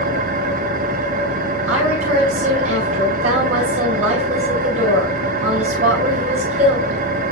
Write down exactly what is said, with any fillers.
I returned soon after, found my son lifeless at the door, on the spot where he was killed.